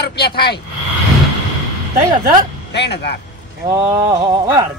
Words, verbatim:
રૂપિયા થાય ત્રણ હજાર ત્રણ હજાર ઓહો